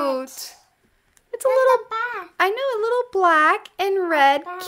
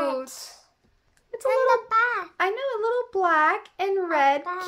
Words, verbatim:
It's a little, I know, a little black and red.